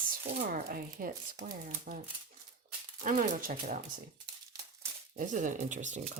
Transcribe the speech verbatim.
swore I hit square, but I'm going to go check it out and see. This is an interesting color.